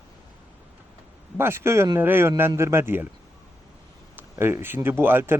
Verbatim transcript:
başka yönlere yönlendirme diyelim. E, şimdi bu alternatif